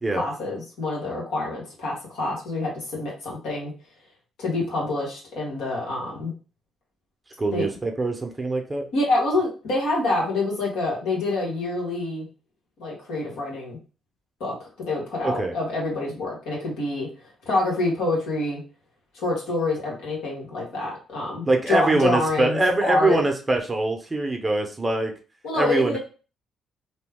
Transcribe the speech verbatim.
Yeah. classes, one of the requirements to pass the class was we had to submit something to be published in the, um School they newspaper or something like that? Yeah, it wasn't they had that, but it was like a they did a yearly, like, creative writing book that they would put out Okay. of everybody's work, and it could be photography, poetry, short stories, ev anything like that, um, Like, draw everyone is spe drawings, every everyone art. is special. Here you go. It's like Well, no, even everyone if